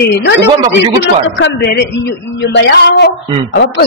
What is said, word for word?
ugomba kujya gutwara mbere inyuma yaho abapolisi